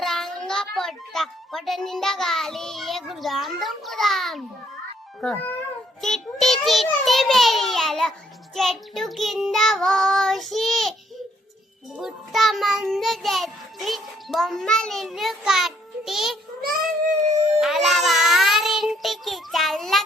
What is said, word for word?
రంగ పొట్ట పొట్ట నిండా గాలి ఎగురుదాం దుంకుదాం. చిట్టి చిట్టి బెరియలు చెట్టు కింద పోసి గుట్ట మందు తెచ్చి బొమ్మలిల్లు కట్టి అలవారింటికి చల్ల